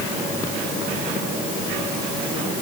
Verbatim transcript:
(no speech)